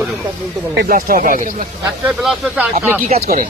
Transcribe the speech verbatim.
Blast হওয়া পাওয়া গেছে। আপনি কি কাজ করেন?